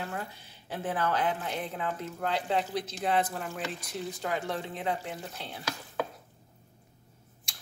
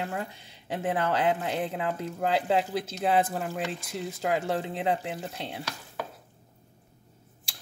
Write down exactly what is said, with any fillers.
camera, and then I'll add my egg, and I'll be right back with you guys when I'm ready to start loading it up in the pan.